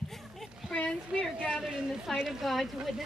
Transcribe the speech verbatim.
Friends, we are gathered in the sight of God to witness